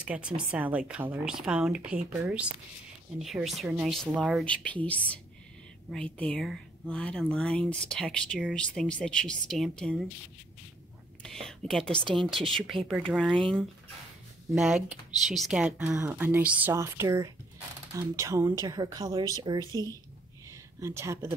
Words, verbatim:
Got some solid colors, found papers, and here's her nice large piece right there. A lot of lines, textures, things that she stamped in. We got the stained tissue paper drying. Meg, she's got uh, a nice softer um, tone to her colors, earthy, on top of the